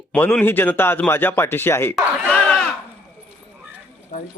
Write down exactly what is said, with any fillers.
म्हणून ही जनता आज माझ्या पाठीशी आहे.